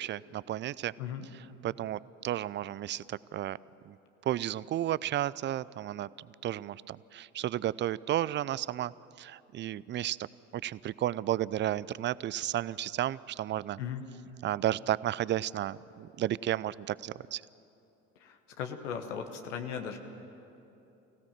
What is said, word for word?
вообще на планете. Мгм. Поэтому вот тоже можем вместе так, э, по видеозвонку общаться, там она там тоже может там что-то готовить тоже она сама. И вместе так очень прикольно благодаря интернету и социальным сетям, что можно, Мгм. а, даже так, находясь на далеке, можно так делать. Скажи, пожалуйста, а вот в стране даже